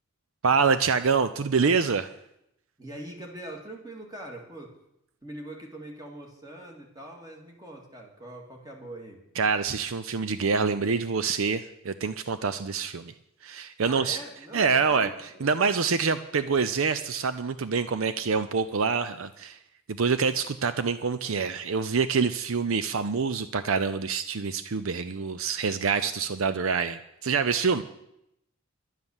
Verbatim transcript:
Fala, Tiagão, tudo beleza? E aí, Gabriel, tranquilo, cara? Pô, tu me ligou aqui também que é almoçando e tal, mas me conta, cara, qual, qual que é a boa aí? Cara, assisti um filme de guerra, lembrei de você, eu tenho que te contar sobre esse filme. Eu não. Ah, é? Não, É, pode, ué. Ainda mais você que já pegou exército, sabe muito bem como é que é um pouco lá. Depois eu quero te escutar também como que é. Eu vi aquele filme famoso pra caramba do Steven Spielberg, Os Resgates do Soldado Ryan. Você já viu esse filme?